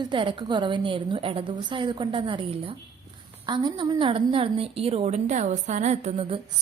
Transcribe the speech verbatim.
തിരക്ക് കുറവ് തന്നെയായിരുന്നു. ഇട ദിവസം ആയതുകൊണ്ടാണെന്നറിയില്ല. അങ്ങനെ നമ്മൾ നടന്ന് നടന്ന് ഈ റോഡിന്റെ അവസാനം എത്തുന്നത്